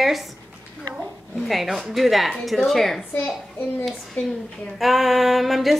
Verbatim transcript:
Chairs? No. Okay, don't do that to the chair. Don't sit in the spinning chair. Um, I'm just